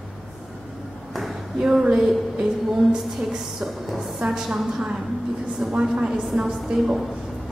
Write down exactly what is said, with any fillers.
Usually it won't take so, such long time because the Wi-Fi is not stable.